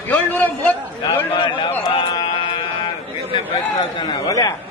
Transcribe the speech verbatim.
ಏಳ್ನೂರ ಮೂವತ್ತು